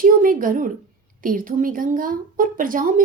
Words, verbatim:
सृष्टियों में गरुड़, तीर्थों में गंगा और प्रजाओं में